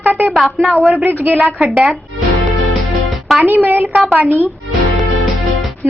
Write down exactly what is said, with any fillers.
नाका ते बाफना ओव्हरब्रिज गेला खड्ड्यात, पाणी मिळेल का पाणी?